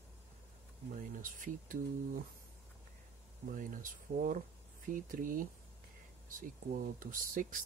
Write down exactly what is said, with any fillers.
minus V two minus four V three is equal to six